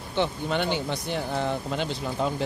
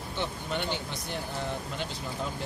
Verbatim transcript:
Kok gimana nih maksudnya uh, kemarin habis ulang tahun